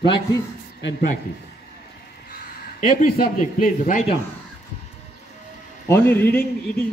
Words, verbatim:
Practice and practice. Every subject, please write down. Only reading, it is